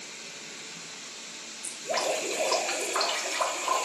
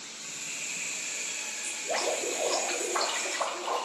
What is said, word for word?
(no speech)